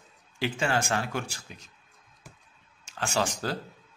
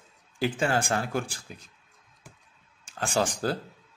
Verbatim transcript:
Ikkita narsani ko'rib chiqdik. Asosdi